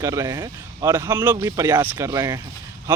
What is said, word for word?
कर रहे हैं और हम लोग भी प्रयास कर रहे हैं।